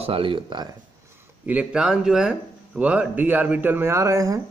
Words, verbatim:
प्रभावशाली होता है। इलेक्ट्रॉन जो है वह डी ऑर्बिटल में आ रहे हैं